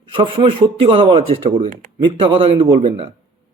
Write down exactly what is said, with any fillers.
সবসময় সত্যি কথা বলার চেষ্টা করবেন, মিথ্যা কথা কিন্তু বলবেন না।